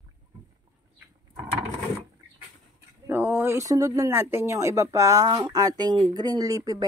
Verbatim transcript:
So, isunod na natin yung iba pang ating green leafy